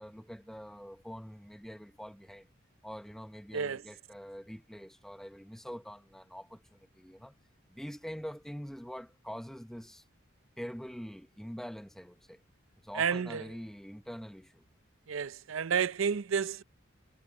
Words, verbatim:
look at the phone, maybe I will fall behind, or you know, maybe I will get Yes. uh, replaced, or I will miss out on an opportunity. You know, these kind of things is what causes this terrible imbalance, I would say. It's often a And very internal issue. yes, and I think this